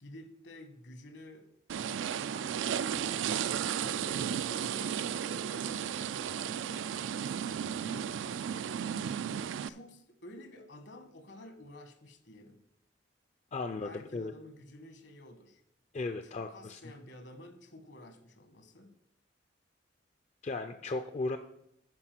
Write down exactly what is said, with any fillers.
gidip de gücünü çok öyle bir adam o kadar uğraşmış diyelim. Anladım. Belki Evet. adamın gücünün şeyi odur. Evet, Çok haklısın. kasmayan bir adamın çok uğraşmış olması. Yani çok uğra